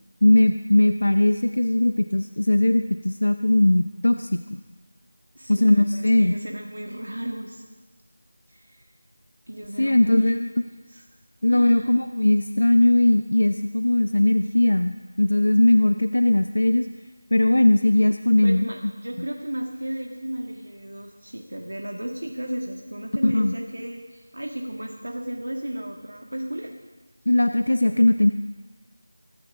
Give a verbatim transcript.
Me, me parece que esos grupitos, o sea, ese grupito estaba como muy tóxico. O sea, Sí, no los sé. vecinos eran muy raros, y eso Sí, era muy entonces lo veo como muy extraño y, y eso como esa energía. Entonces mejor que te alejaste de ellos, pero bueno, seguías con pues ellos. ma- yo creo que más que de ellos me alejé de dos chicas, de las dos chicas, esas una que me Ajá. decía que, ay, que cómo estás haciendo eso y la otra, pues culera. La otra que decía que no te